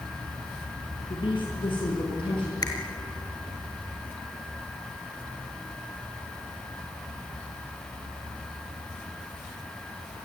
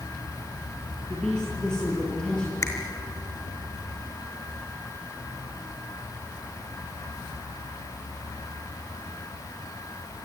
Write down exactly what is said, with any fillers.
This, this is the potential.